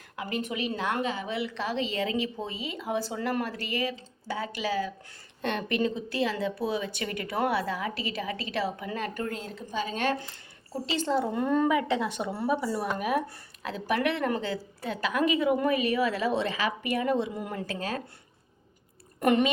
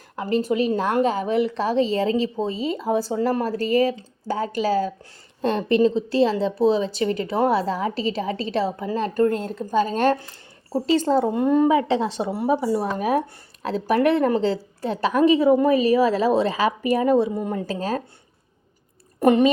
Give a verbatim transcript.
அப்படின்னு சொல்லி நாங்கள் அவளுக்காக இறங்கி போய் அவள் சொன்ன மாதிரியே பேக்கில் பின்னு குத்தி அந்த பூவை வச்சு விட்டுட்டோம். அதை ஆட்டிக்கிட்டு ஆட்டிக்கிட்டு அவள் பண்ண அட்டுழியம் இருக்குது பாருங்கள். குட்டீஸ்லாம் ரொம்ப அட்டகாசம் ரொம்ப பண்ணுவாங்க. அது பண்ணுறது நமக்கு தாங்கிக்கிறோமோ இல்லையோ அதெல்லாம் ஒரு ஹாப்பியான ஒரு மூமெண்ட்டுங்க. உண்மையாக